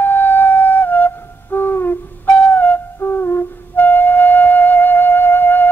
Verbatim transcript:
(no speech)